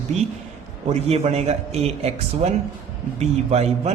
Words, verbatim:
B और ये बनेगा ए x one B Y one